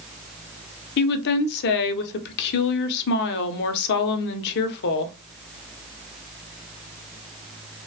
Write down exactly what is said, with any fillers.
He would then say, with a peculiar smile, more solemn than cheerful,